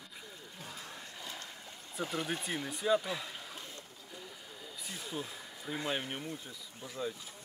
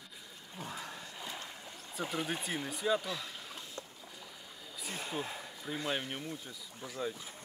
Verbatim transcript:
Це традиційне свято. Всі, хто приймає в ньому участь, бажають